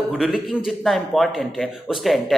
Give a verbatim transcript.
गुडुलिकिंग जितना इंपॉर्टेंट है उसका